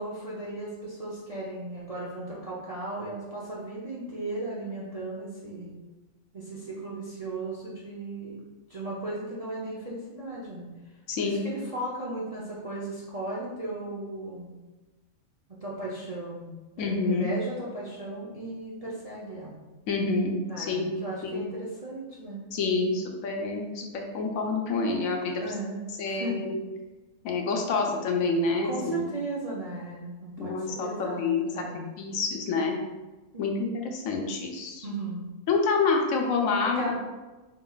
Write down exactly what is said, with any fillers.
Foi daí as pessoas querem, agora vão trocar o cal, elas passam a vida inteira alimentando esse, esse ciclo vicioso de, de uma coisa que não é nem felicidade, né? Por isso que ele Sim, foca muito nessa coisa, escolhe o teu, a tua paixão, uhum, elege a tua paixão e persegue ela, uhum, né? Que sim, eu acho que é sim, interessante, né? sim, super, super concordo com ele. A vida precisa É, ser é, gostosa também, né? com Assim, certeza, né? Não não pode é ser só sobre pesado. É. sacrifícios, né? Muito interessante isso. Uhum. Então tá, Marta, eu vou lá. Obrigada.